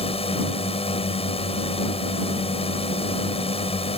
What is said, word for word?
(no speech)